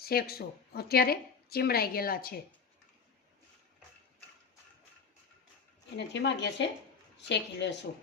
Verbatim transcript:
શેકશો. અત્યારે ચીમડાઈ ગયેલા છે, એને ધીમા ગેસે શેકી લેશું.